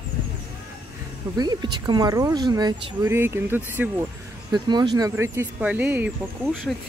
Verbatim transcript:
Выпечка, мороженое, чебуреки. Ну, тут всего. Тут можно пройтись по аллее и покушать.